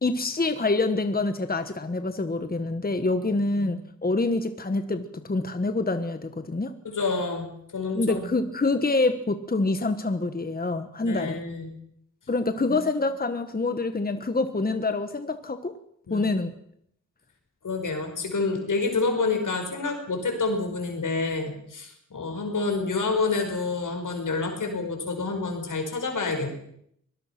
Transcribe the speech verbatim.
입시 관련된 거는 제가 아직 안 해 봐서 모르겠는데 여기는 어린이집 다닐 때부터 돈 다 내고 다녀야 되거든요. 그죠. 돈 근데 엄청 그 그게 보통 이삼천 불이에요, 한 달에. 네. 그러니까 그거 생각하면 부모들이 그냥 그거 보낸다라고 생각하고 음. 보내는 거예요. 그러게요. 지금 얘기 들어보니까 생각 못했던 부분인데, 어, 한번 유학원에도 한번 연락해보고 저도 한번 잘 찾아봐야겠네요.